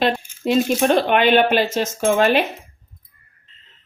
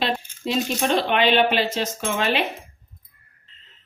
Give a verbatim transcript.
దీనికి ఇప్పుడు oil apply చేసుకోవాలి.